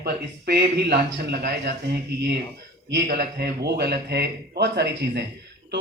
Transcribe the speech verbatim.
पर इस पे भी लांछन लगाए जाते हैं कि ये ये गलत है, वो गलत है, बहुत सारी चीज़ें।